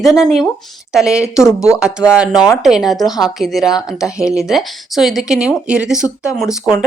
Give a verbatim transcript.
ಇದನ್ನ ನೀವು ತಲೆ ತುರ್ಬು ಅಥವಾ ನಾಟ್ ಏನಾದ್ರೂ ಹಾಕಿದೀರಾ ಅಂತ ಹೇಳಿದ್ರೆ ಸೊ ಇದಕ್ಕೆ ನೀವು ಈ ರೀತಿ ಸುತ್ತ ಮುಡಿಸ್ಕೊಂಡ್ರೆ